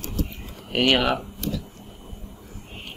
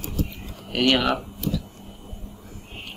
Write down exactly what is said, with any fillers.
Ini yang up